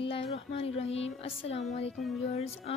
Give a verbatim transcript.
बिस्मिल्लाहिर्रहमानिर्रहीम। अस्सलामुअलैकुम व्यूअर्स,